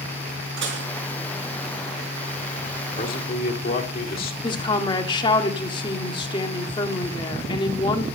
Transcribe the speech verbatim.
Presently it brought me to... His comrades shouted to see him standing firmly there, and in one